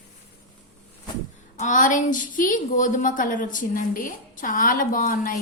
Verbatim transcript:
Orange కి గోధుమ colour వచ్చిందండి, చాలా బాగున్నాయి.